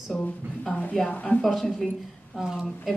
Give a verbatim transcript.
So uh, yeah, unfortunately, um,